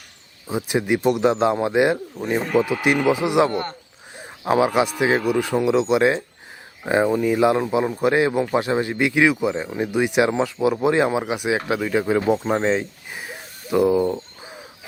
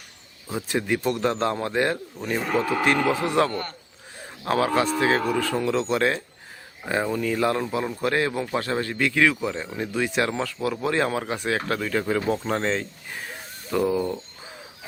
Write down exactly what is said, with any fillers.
হচ্ছে দীপক দাদা আমাদের, উনি গত তিন বছর যাবত আমার কাছ থেকে গরু সংগ্রহ করে উনি লালন পালন করে এবং পাশাপাশি বিক্রিও করে। উনি দুই চার মাস পর পরই আমার কাছে একটা দুইটা করে বকনা নেয়। তো